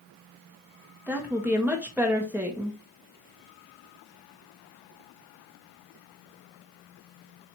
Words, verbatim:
That will be a much better thing.